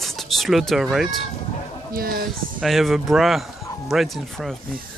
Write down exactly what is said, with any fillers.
slaughter, right? Yes. I have a bra right in front of me.